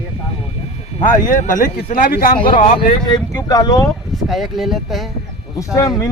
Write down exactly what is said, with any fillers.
हाँ, ये भले कितना भी काम करो आप, एक एम क्यूब डालो, इसका एक ले लेते हैं, उससे